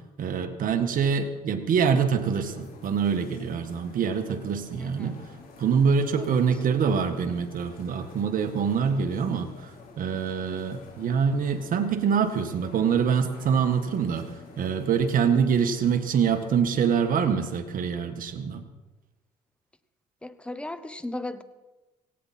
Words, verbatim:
Ee, bence ya bir yerde takılırsın. Bana öyle geliyor her zaman. Bir yerde takılırsın yani. Bunun böyle çok örnekleri de var benim etrafımda. Aklıma da hep onlar geliyor ama e, yani sen peki ne yapıyorsun? Bak onları ben sana anlatırım da e, böyle kendini geliştirmek için yaptığın bir şeyler var mı mesela kariyer dışında? Ya kariyer dışında ve